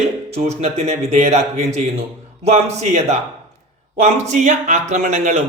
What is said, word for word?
ചൂഷണത്തിന് വിധേയരാക്കുകയും ചെയ്യുന്നു. വംശീയത. വംശീയ ആക്രമണങ്ങളും